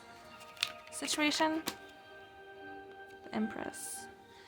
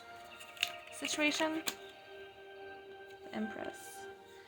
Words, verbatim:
situation. The Empress.